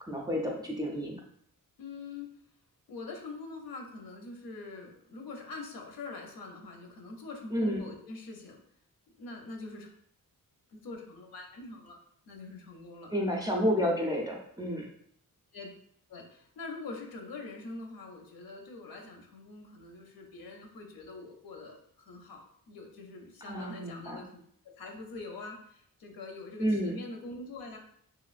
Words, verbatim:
可能会怎么去定义呢？嗯，我的成功的话，可能就是如果是按小事儿来算的话，就可能做成功某一嗯。件事情，那那就是成做成了，完成了，那就是成功了。明白，小目标之类的，嗯。对，对。那如果是整个人生的话，我觉得对我来讲成功可能就是别人会觉得我过得很好，有就是像刚才啊，明讲的那可白。能财富自由啊，这个有这个体面的嗯。工作呀。